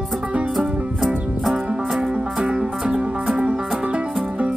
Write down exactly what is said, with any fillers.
(no speech)